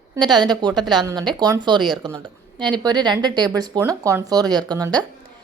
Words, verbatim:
എന്നിട്ട് അതിൻ്റെ കൂട്ടത്തിലാണെന്നുണ്ടെങ്കിൽ കോൺഫ്ലോർ ചേർക്കുന്നുണ്ട്. ഞാനിപ്പോൾ ഒരു രണ്ട് ടേബിൾ സ്പൂൺ കോൺഫ്ലോർ ചേർക്കുന്നുണ്ട്.